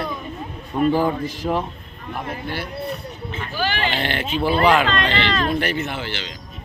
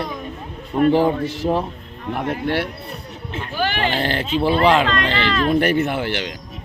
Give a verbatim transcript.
সুন্দর দৃশ্য না দেখলে মানে কি বলবো আর মানে জীবনটাই বৃথা হয়ে যাবে।